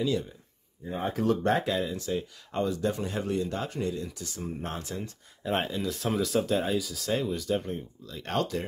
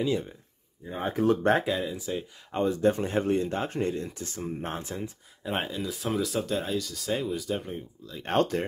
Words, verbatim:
any of it. You know, I can look back at it and say I was definitely heavily indoctrinated into some nonsense, and I and the, some of the stuff that I used to say was definitely like out there.